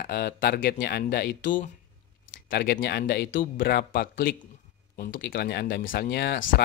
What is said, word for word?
uh, targetnya Anda itu targetnya Anda itu berapa klik untuk iklannya Anda. Misalnya